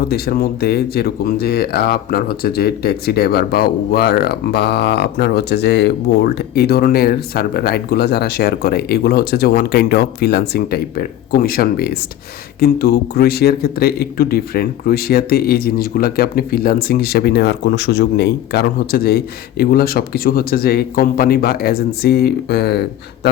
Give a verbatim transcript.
দেশের মধ্যে যেরকম যে আপনার হচ্ছে যে ট্যাক্সি ড্রাইভার বা উবার বা আপনার হচ্ছে যে বোল্ট এই ধরনের সার্ভে রাইডগুলো যারা শেয়ার করে এগুলো হচ্ছে যে ওয়ান কাইন্ড অফ ফ্রিল্যান্সিং টাইপের কমিশন বেসড, কিন্তু ক্রোয়েশিয়ার ক্ষেত্রে একটু ডিফারেন্ট। ক্রোয়েশিয়াতে এই জিনিসগুলোকে আপনি ফ্রিল্যান্সিং হিসেবে নেওয়ার কোনো সুযোগ নেই, কারণ হচ্ছে যে এগুলো সব কিছু হচ্ছে যে কোম্পানি বা এজেন্সি